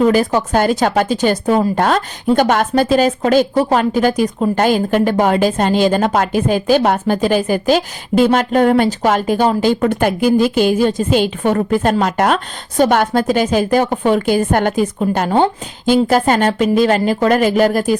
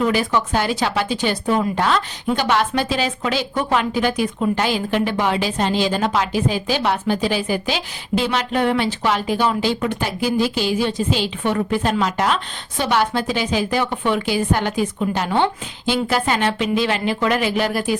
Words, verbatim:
Two డేస్కి ఒకసారి చపాతీ చేస్తూ ఉంటా. ఇంకా బాస్మతి రైస్ కూడా ఎక్కువ క్వాంటిటీలో తీసుకుంటా, ఎందుకంటే బర్త్డేస్ అని ఏదైనా పార్టీస్ అయితే బాస్మతి రైస్ అయితే డిమార్ట్లో మంచి క్వాలిటీగా ఉంటాయి. ఇప్పుడు తగ్గింది, కేజీ వచ్చేసి ఎయిటీ ఫోర్ రూపీస్ అనమాట. సో బాస్మతి రైస్ అయితే ఒక ఫోర్ కేజీస్ అలా తీసుకుంటాను. ఇంకా శనగపిండి ఇవన్నీ కూడా రెగ్యులర్గా తీసుకుంటాను.